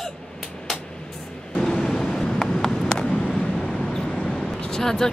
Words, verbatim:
Je tiens à dire